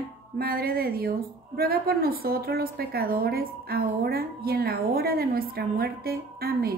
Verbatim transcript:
Madre de Dios, ruega por nosotros los pecadores, ahora y en la hora de nuestra muerte. Amén.